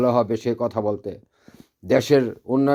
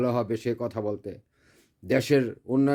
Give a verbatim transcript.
ভালো হবে সে কথা বলতে। দেশের উন্নয়ন